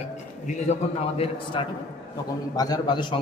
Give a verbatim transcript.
relay যখন আমাদের start হবে তখন বাজার বাজার